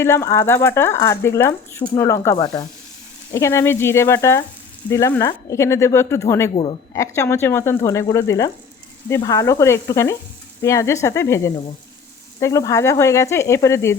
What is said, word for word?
দিলাম আদা বাটা আর দিলাম শুকনো লঙ্কা বাটা। এখানে আমি জিরে বাটা দিলাম না, এখানে দেবো একটু ধনে গুঁড়ো, এক চামচের মতন ধনে গুঁড়ো দিলাম। দিয়ে ভালো করে একটুখানি পেঁয়াজের সাথে ভেজে নেব। তো এগুলো ভাজা হয়ে গেছে, এরপরে দিয়ে